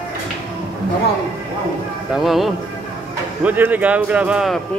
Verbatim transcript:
Tá bom? Tá bom? Vou desligar, vou gravar.